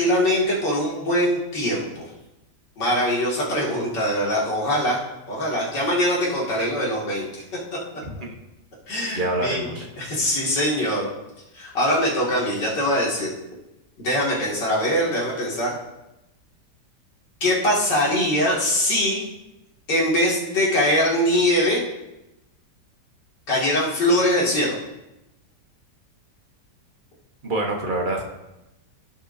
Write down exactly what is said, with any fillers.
Tranquilamente por un buen tiempo. Maravillosa pregunta, de verdad. Ojalá, ojalá. Ya mañana te contaré lo de los veinte. Ya hablaremos. Sí, señor. Ahora me toca a mí, ya te voy a decir. Déjame pensar, a ver, déjame pensar. ¿Qué pasaría si en vez de caer nieve, cayeran flores del cielo? Bueno, pero la verdad,